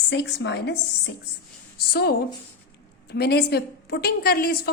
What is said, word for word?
Six minus six. सो मैंने इसमें putting कर ली इस